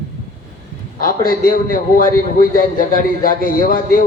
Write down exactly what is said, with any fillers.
આપણે દેવને હુવારીને હુઈ જાય જગાડી જાગે એવા દેવ